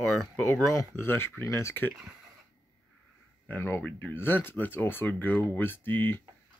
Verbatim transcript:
Or, but overall, this is actually a pretty nice kit. And while we do that, let's also go with the